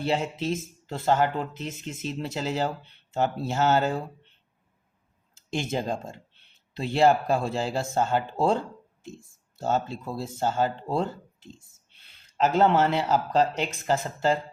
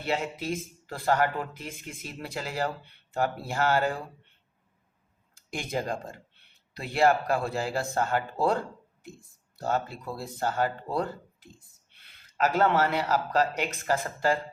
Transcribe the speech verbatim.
यह है तीस, तो साठ और तीस की सीध में चले जाओ तो आप यहाँ आ रहे हो इस जगह पर, तो यह आपका हो जाएगा साठ और तीस। तो आप लिखोगे साठ और तीस। अगला मान है आपका x का सत्तर,